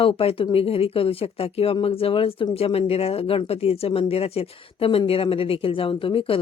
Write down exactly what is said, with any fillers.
उपाय तुम्ही घरी करू शकता किंवा मग जवळच तुमच्या मंदिरा गणपतीचं मंदिर असेल तर मंदिरामध्ये देखील जाऊन तुम्ही करू